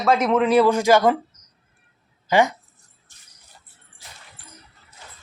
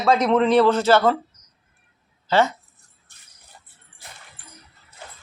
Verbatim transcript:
বাটি মুড়ি নিয়ে বসেছো এখন, হ্যাঁ?